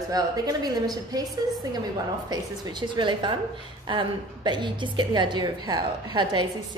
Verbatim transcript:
as well. They're going to be limited pieces, they're going to be one-off pieces, which is really fun, um, but you just get the idea of how, how Daisy